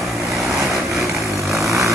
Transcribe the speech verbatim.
(no speech)